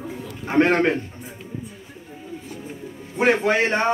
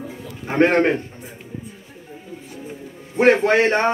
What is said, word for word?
Amen, amen. Vous les voyez là.